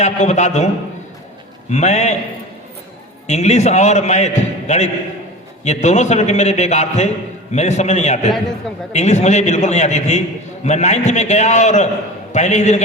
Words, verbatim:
आपको बता दूं, मैं इंग्लिश और मैथ गणित ये दोनों सब्जेक्ट मेरे बेकार थे, मेरे समझ नहीं आते थे। इंग्लिश मुझे बिल्कुल नहीं आती थी। मैं नाइन्थ में गया और पहले ही दिन